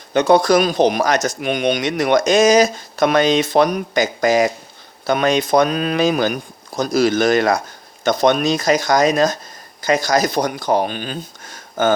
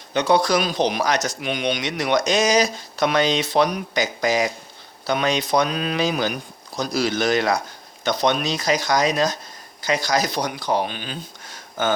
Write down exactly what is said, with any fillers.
แล้วก็เครื่องผมอาจจะงงๆนิดนึงว่าเอ๊ะทำไมฟอนต์แปลกๆทำไมฟอนต์ไม่เหมือนคนอื่นเลยล่ะแต่ฟอนต์นี้คล้ายๆนะคล้ายๆฟอนต์ของ